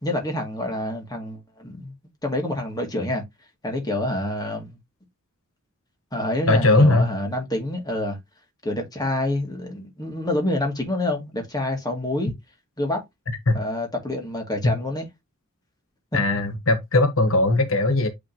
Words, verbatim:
nhất là cái thằng gọi là thằng trong đấy có một thằng đội trưởng nha. Thằng đấy kiểu hả hả ấy Đội nè, trưởng kiểu hả? hả nam tính ờ kiểu đẹp trai, nó giống như là nam chính luôn đấy không, đẹp trai sáu múi, cơ bắp, ờ, tập luyện mà cởi trần luôn đấy. À, cơ, cơ bắp cuồn cuộn cái kiểu gì?